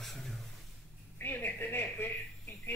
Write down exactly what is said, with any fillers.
Tienes, tenés, ¿ves?